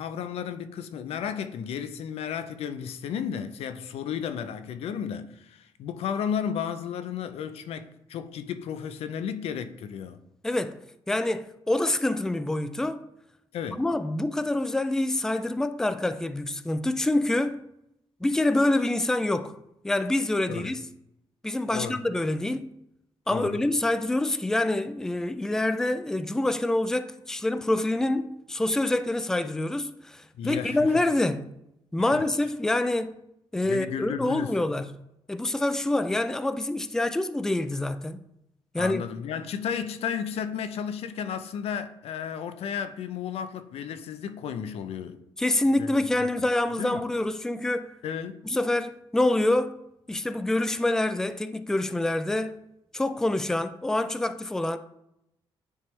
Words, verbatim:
kavramların bir kısmı merak ettim. Gerisini merak ediyorum listenin de. Şey, soruyu da merak ediyorum da. Bu kavramların bazılarını ölçmek çok ciddi profesyonellik gerektiriyor. Evet. Yani o da sıkıntının bir boyutu. Evet. Ama bu kadar özelliği saydırmak da arka arkaya büyük sıkıntı. Çünkü bir kere böyle bir insan yok. Yani biz de öyle evet. değiliz. Bizim başkan evet. da böyle değil. Ama evet. öyle bir saydırıyoruz ki yani e, ileride e, Cumhurbaşkanı olacak kişilerin profilinin sosyal özelliklerini saydırıyoruz. Yeah. Ve gelenler de maalesef yani e, öyle olmuyorlar. E, bu sefer şu var yani ama bizim ihtiyacımız bu değildi zaten. Yani, Anladım. Yani çıtayı çıtayı yükseltmeye çalışırken aslında e, ortaya bir muğlaklık, belirsizlik koymuş oluyor. Kesinlikle evet. ve kendimizi ayağımızdan vuruyoruz. Çünkü evet. bu sefer ne oluyor? İşte bu görüşmelerde, teknik görüşmelerde çok konuşan, o an çok aktif olan